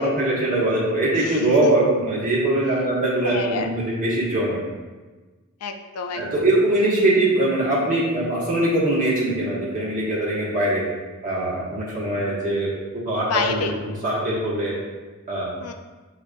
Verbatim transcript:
আপনাকে সেটা বাজার করে। এটা একটু র মানে যেভাবে রান্নাটাগুলো আরকি হ্যাঁ। মনে করি বেশি জমে। একদম, হ্যাঁ, তো একদম। এরকম ইনিশিয়েটিভ আ মানে আপনি আ পার্সোনালি কখনো নিয়েছেন কিনা যে ফ্যামিলি গ্যাদারিং এর বাইরে? আ অনেক সময় যে কোথাও আড্ডা হলে, বাইরে। কোন সার্কেল হলে আ হুম।